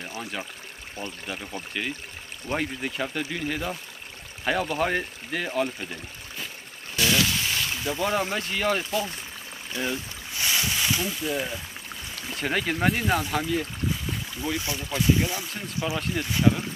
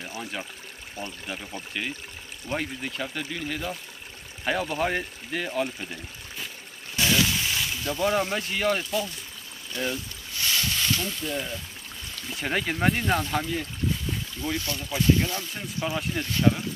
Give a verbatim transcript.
Ancak az bir defa bitirir. Vay bir de kefte dün heda haya bahar de alıp edelim. Dabara meci ya faz punkt içine girmenin hami goyi fazla faşe gelen için siparişini düşerir.